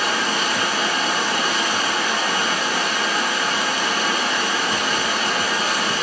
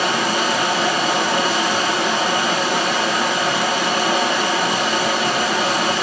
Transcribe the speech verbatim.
(no speech)